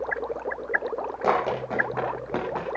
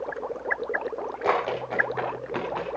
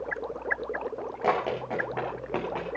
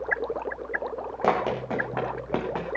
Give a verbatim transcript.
(no speech)